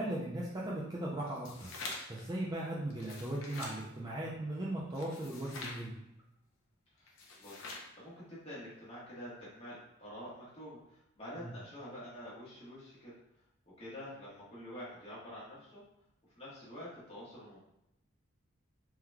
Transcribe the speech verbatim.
لان الناس كتبت كده براحه اكتر. فازاي بقى ادمج الادوات دي مع الاجتماعات من غير ما التواصل الوجهي يقل؟ ممكن تبدا الاجتماع كده بتجميع الاراء مكتوبه، بعدها تناقشوها بقى وش لوش كده وكده، لما كل واحد يعبر عن نفسه وفي نفس الوقت التواصل هو